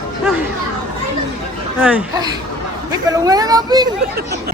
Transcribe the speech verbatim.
Ay. Ay, kalungan na namin.